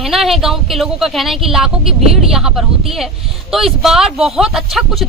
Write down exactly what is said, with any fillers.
कहना है, गांव के लोगों का कहना है कि लाखों की भीड़ यहाँ पर होती है, तो इस बार बहुत अच्छा कुछ